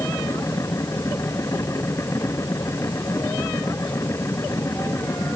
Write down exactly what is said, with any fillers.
(no speech)